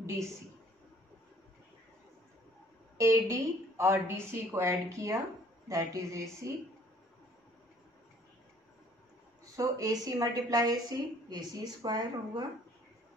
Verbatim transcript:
D C. A D और D C को add किया, that is a C. So A C multiply A C, A C square होगा।